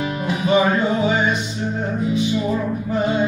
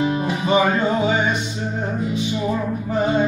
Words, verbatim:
Non voglio essere solo mai